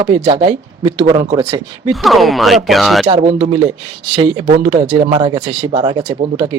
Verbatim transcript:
জায়গায় মৃত্যুবরণ করেছে। মৃত্যুবরণ করার পর সেই চার বন্ধু মিলে সেই বন্ধুটা যে মারা গেছে সেই মারা গেছে বন্ধুটাকে